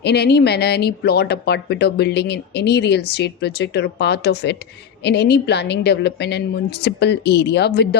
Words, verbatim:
in any manner, any plot, apartment, or building in any real estate project or a part of it in any planning, development, and municipal area with the